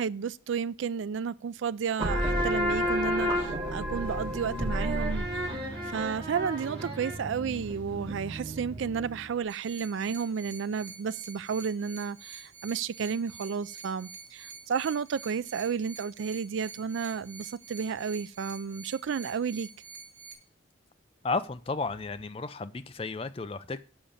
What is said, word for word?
هيتبسطوا يمكن إن أنا أكون فاضية حتى لمّا ييجوا إن أنا أكون باقضّي وقت معاهم، ففعلًا دي نقطة كويسة أوي، وهيحسّوا يمكن إن أنا باحاول أحِل معاهم من إن أنا بس باحاول إن أنا أمشّي كلامي وخلاص، ف بصراحة نقطة كويسة أوي اللي أنت قُلتها لي ديّة، وأنا اتبسطت بيها أوي، فآمم شكرًا أوي ليك. عفوًا طبعًا، يعني مُرحّب بيكِ في أي وقت، ولو احتجتِ